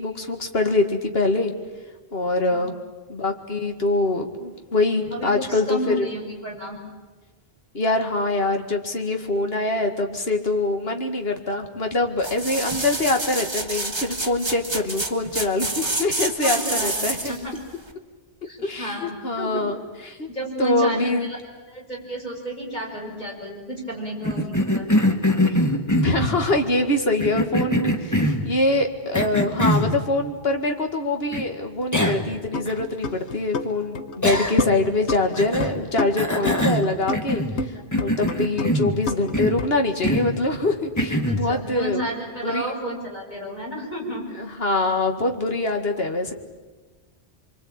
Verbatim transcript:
Books वुक्स पढ़ लेती थी पहले। और अ, बाकी तो वही अभी बुक्स आजकल तो कम हो फिर। गई होगी पढ़ना। यार हाँ यार, जब से ये फोन आया है तब से तो मन ही नहीं करता, मतलब ऐसे अंदर से आता रहता है, नहीं फिर फोन चेक कर लूँ, फोन चला लूँ ऐसे आता रहता है हाँ। हाँ। जब तो फोन अभी चार्जिंग में लगता है, जब ये सोचते हैं कि क्या करूं क्या करूं, कुछ करने को मन नहीं करता। हाँ ये भी सही है। और फोन ये आ, हाँ मतलब फोन पर मेरे को तो वो भी वो नहीं पड़ती, इतनी जरूरत नहीं पड़ती है। फोन बेड के साइड में चार्जर है, चार्जर पॉइंट है लगा के, और तब भी चौबीस घंटे रुकना नहीं चाहिए मतलब अच्छा, बहुत फोन चार्जर पे बुरी। लगाओ, फोन चलाते रहो, है ना। हाँ बहुत बुरी आदत है वैसे।